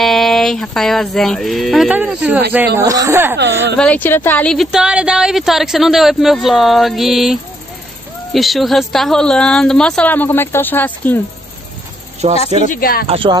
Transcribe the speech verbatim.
Ei, Rafael Azen. Mas não tá vendo que Azen, não. Valentina tá ali. Vitória, dá oi, Vitória, que você não deu oi pro meu vlog. E o churras tá rolando. Mostra lá, amor, como é que tá o churrasquinho. Churrasqueira, de gato. A churrasqueira